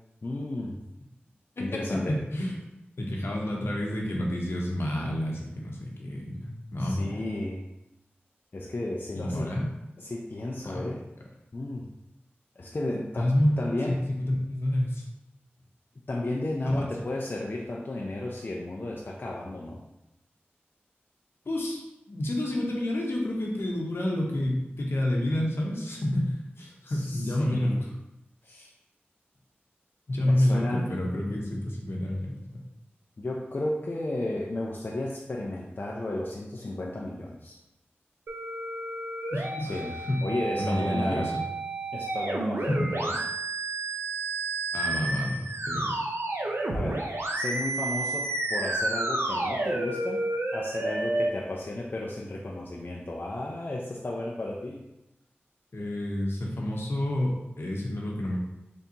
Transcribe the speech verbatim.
Mm, interesante. Y quejados la otra vez de que noticias malas y que no sé qué. No, Sí, es que sí, y sí, ahora, sí pienso, ah, ¿eh? Mm, es que de- dos tam- mil ciento también, cincuenta millones de dólares. también de nada te puede servir tanto dinero si el mundo está acabando, ¿no? Pues, ciento cincuenta millones yo creo que te dura lo que te queda de vida, ¿sabes? Llámame loco, Sí, me llámame loco, suena, pero creo que ciento cincuenta millones. yo creo que me gustaría experimentar lo de los ciento cincuenta millones. Sí, oye, está Millonario, buena, está buena la pregunta, ¿eh? ah, va, va, va, te toca. A ver, ser muy famoso por hacer algo que no te gusta, hacer algo que te apasione pero sin reconocimiento. Ah, esta está buena para ti. Eh, ser famoso eh, siendo algo que no me